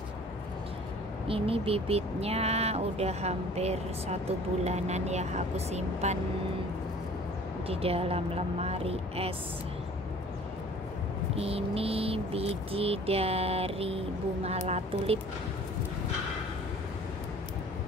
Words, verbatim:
Ini bibitnya udah hampir satu bulanan ya aku simpan di dalam lemari es. Ini biji dari bunga latulip.